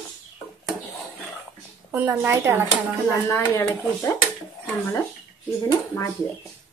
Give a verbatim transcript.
ഒന്ന് നന്നായിട്ട് ഇളക്കണം. നന്നായി ഇളക്കിയിട്ട് നമ്മൾ ഇതിനെ മാറ്റി വെക്കാം.